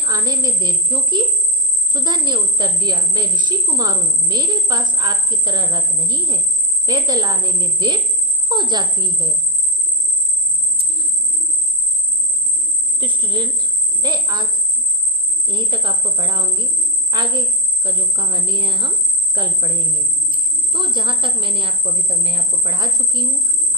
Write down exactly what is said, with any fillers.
आने में देर क्यों की? सुधन ने उत्तर दिया, मैं ऋषि कुमार हूँ, मेरे पास आपकी तरह रथ नहीं है, पैदल आने में देर हो जाती है। तो स्टूडेंट, मैं आज यहीं तक आपको पढ़ाऊंगी, आगे का जो कहानी है हम कल पढ़ेंगे। तो जहाँ तक मैंने आपको अभी तक मैं आपको पढ़ा चुकी हूँ,